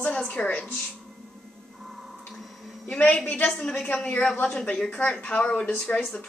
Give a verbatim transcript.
Elsa has courage. You may be destined to become the hero of legend, but your current power would disgrace the